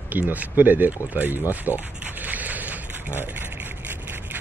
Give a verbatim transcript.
菌のスプレーでございますと。はい。